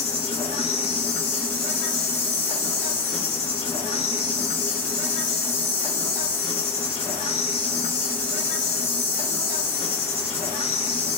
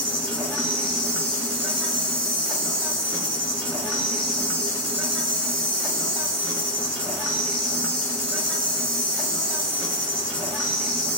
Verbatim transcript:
(no speech)